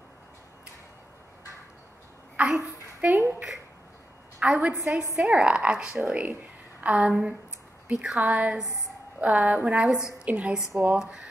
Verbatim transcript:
I think I would say Sarah, actually, um, because uh, when I was in high school,